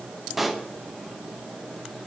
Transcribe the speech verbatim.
(no speech)